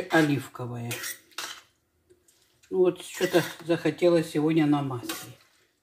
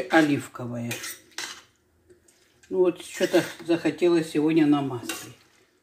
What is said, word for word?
оливковое. Вот что-то захотелось сегодня на масле.